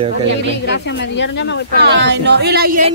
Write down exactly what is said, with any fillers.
Okay, okay. Gracias, me dijeron, ya me voy para allá. Ay, no, y la